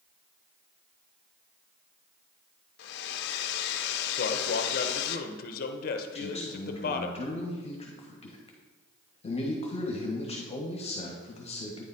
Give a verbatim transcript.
Clark walked out of the room to his own desk, feeling as if the bottom... hatred for Dick, and made it clear to him that she only sat for the sake of